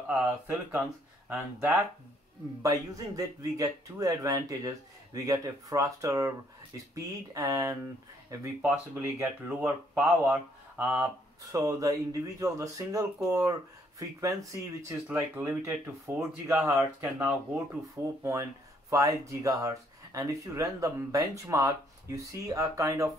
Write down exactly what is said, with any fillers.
uh, silicons, and that by using that we get two advantages. We get a faster speed and we possibly get lower power. Uh, so the individual, the single core frequency, which is like limited to four gigahertz, can now go to four point five gigahertz. And if you run the benchmark, you see a kind of